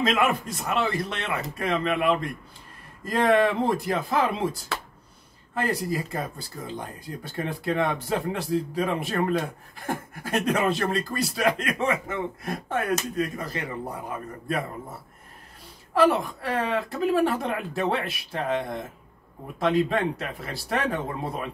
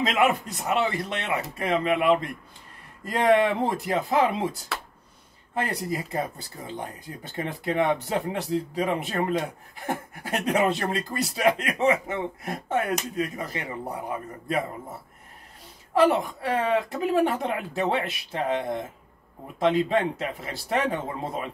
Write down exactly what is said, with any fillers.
العربي صحراوي الله يرحمك يا عمي العربي يا موت يا فار موت. هيا سيدي هكا باسكو الله سيدي باسكو انا كاين بزاف الناس اللي ديرونجيهم يديرونجيهم لي كويس تاعي. هيا سيدي هكذا خير الله يرحمك كاع والله. الوغ قبل ما نهضر على الدواعش تاع والطالبان تاع افغانستان هو الموضوع